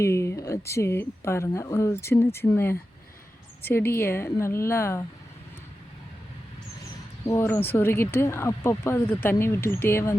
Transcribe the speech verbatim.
வச்சு பாருங்கள். ஒரு சின்ன சின்ன செடியை நல்லா ஓரம் சொருகிட்டு அப்பப்போ அதுக்கு தண்ணி விட்டுக்கிட்டே வந்து